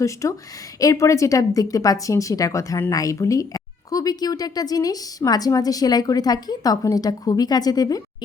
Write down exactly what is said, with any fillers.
সন্তুষ্ট। এরপরে যেটা দেখতে পাচ্ছেন সেটার কথা নাই বলি, খুবই কিউট একটা জিনিস, মাঝে মাঝে সেলাই করে থাকি, তখন এটা খুবই কাজে দেবে।